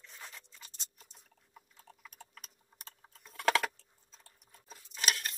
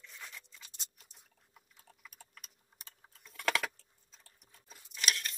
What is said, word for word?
(no speech)